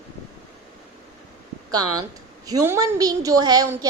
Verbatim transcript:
Kant human being जो है उनके